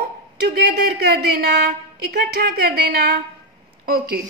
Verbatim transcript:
Together कर देना, इकट्ठा कर देना। ओके